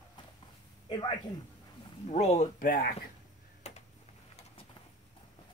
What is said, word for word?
if I can roll it back.